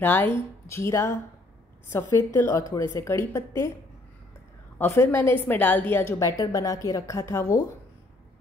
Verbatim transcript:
राई, जीरा, सफ़ेद तिल और थोड़े से कड़ी पत्ते। और फिर मैंने इसमें डाल दिया जो बैटर बना के रखा था वो।